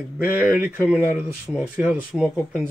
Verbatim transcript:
It's barely coming out of the smoke. See how the smoke opens